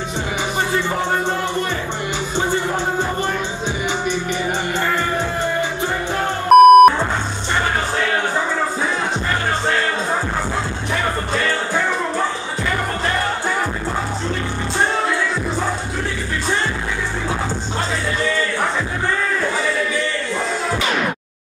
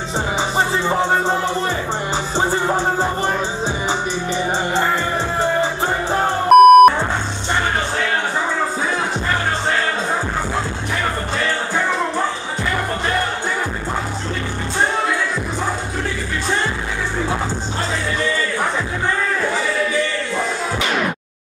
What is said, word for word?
What's he fall in love with? What's he fall in love with? Hey, drink down. Terminal sand, terminal sand, terminal sand, terminal for jail, terminal for what? Terminal for jail, terminal for what? You niggas be chill, you niggas be what? You niggas be chill, you niggas be what? I said the day, I said the day.